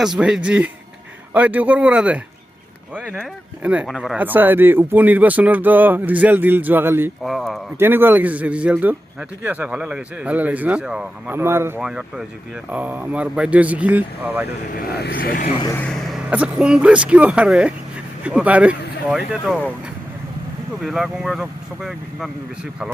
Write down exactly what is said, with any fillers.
ভাইজি এইটো কৰিব ৰাদে আচ্ছা হেৰি উপ নিৰ্বাচনৰ তো ৰিজাল্ট দিল যোৱাকালি কেনেকুৱা লাগিছে ৰিজাল্টটো ঠিকে আছে ভালে লাগিছে ভালে লাগিছে না আমাৰ আমাৰ বাইদেউ জিকিল আচ্ছা ঠিক আছে আচ্ছা কংগ্ৰেছ কিয় হাৰে পাৰে এইটো কি কবি কংগ্ৰেছক চবে ইমান বেছি ভাল